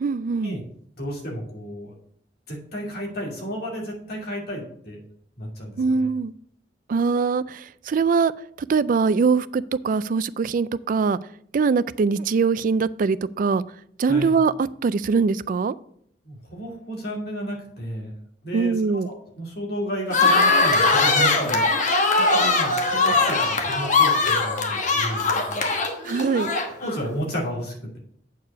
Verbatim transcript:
うんうん。に、どうしてもこう、絶対買いたい、その場で絶対買いたいってなっちゃうんでうーすよね。ん。ああ、それは例えば洋服とか装飾品とかではなくて日用品だったりとか、ジャンルはい。はあったりするんですか？もうほぼほぼジャンルがなくて、おで、それこお。そ、その衝動買いが始まったのが子供の頃、ほんとにもう小学生から始まってるっていうのが理由で、はい。当時はおもちゃが欲しくて。